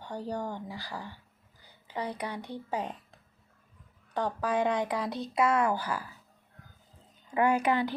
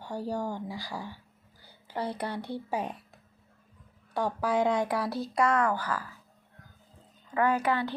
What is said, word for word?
พ่อยอดนะคะรายการที่แปดต่อไปรายการที่เก้าค่ะรายการที่